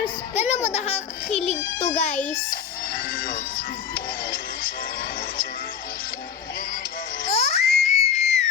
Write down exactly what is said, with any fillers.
Alam mo, nakakakilig to, guys.